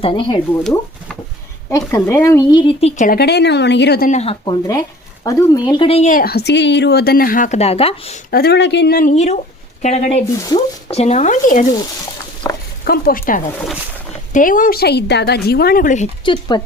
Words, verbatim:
ಅಂತಾನೆ ಹೇಳ್ಬೋದು. ಯಾಕಂದರೆ ನಾವು ಈ ರೀತಿ ಕೆಳಗಡೆ ನಾವು ಒಣಗಿರೋದನ್ನು ಹಾಕ್ಕೊಂಡ್ರೆ ಅದು ಮೇಲ್ಗಡೆಗೆ ಹಸಿ ಇರುವುದನ್ನು ಹಾಕಿದಾಗ ಅದರೊಳಗಿನ ನೀರು ಕೆಳಗಡೆ ಬಿದ್ದು ಚೆನ್ನಾಗಿ ಅದು ಕಂಪೋಸ್ಟ್ ಆಗುತ್ತೆ. ತೇವಾಂಶ ಇದ್ದಾಗ ಜೀವಾಣುಗಳು ಹೆಚ್ಚು ಉತ್ಪತ್ತಿ